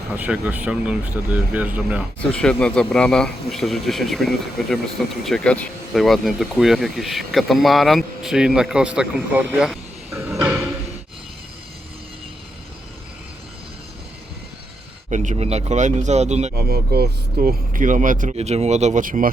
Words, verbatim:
a się go ściągną i wtedy wjeżdżam ja. Już jedna zabrana, myślę, że dziesięć minut i będziemy stąd uciekać. Tutaj ładnie dokuje jakiś katamaran, czy inna Costa Concordia. Będziemy na kolejny załadunek. Mamy około sto kilometrów. Jedziemy ładować